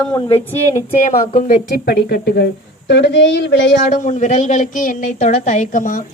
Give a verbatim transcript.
உன் வெற்றியை நிச்சயமாக்கும் வெற்றி படிக்கட்டுகள். தொடுதிரையில் விளையாடும் உன் விரல்களுக்கு என்னை தொட தயக்கமா?